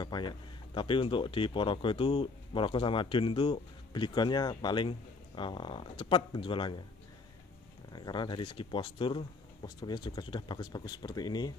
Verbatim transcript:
apa ya. Tapi untuk di Porogo itu, Porogo sama Madiun itu Bligon-nya paling uh, cepat penjualannya. Nah, karena dari segi postur, posturnya juga sudah bagus-bagus seperti ini.